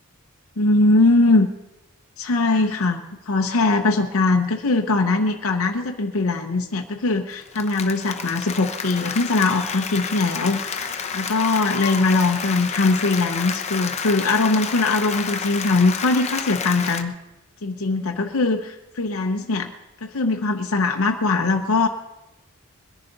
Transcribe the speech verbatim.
อืมใช่ค่ะขอแชร์ประสบการณ์ก็คือก่อนหน้านี้ก่อนหน้าที่จะเป็นฟรีแลนซ์เนี่ยก็คือทำงานบริษัทมาสิบหกปีแล้วเพิ่งจะลาออกเมื่อปีที่แล้วแล้วก็เลยมาลองกันทำฟรีแลนซ์ดูคืออารมณ์มันคนละอารมณ์จริงๆค่ะมีข้อดีข้อเสียต่างกันจริงๆแต่ก็คือฟรีแลนซ์เนี่ยก็คือมีความอิสระมากกว่าแล้วก็